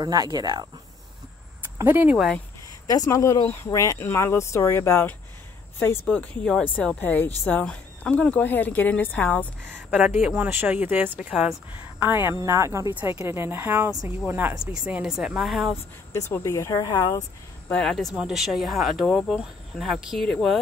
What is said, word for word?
or not get out. But anyway, that's my little rant and my little story about Facebook yard sale page. So I'm going to go ahead and get in this house, but I did want to show you this because I am not going to be taking it in the house, and you will not be seeing this at my house. This will be at her house, but I just wanted to show you how adorable and how cute it was.